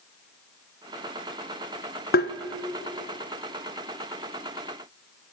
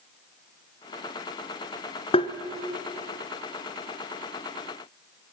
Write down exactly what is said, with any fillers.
(no speech)